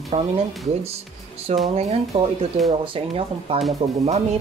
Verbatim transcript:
prominent goods. So ngayon po, ituturo ko sa inyo kung paano po gumamit